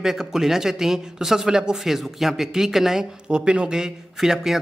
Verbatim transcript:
backup को लेना चाहते हैं तो सबसे पहले आपको फेसबुक यहाँ पे क्लिक करना है, ओपन हो गए, फिर आपके यहाँ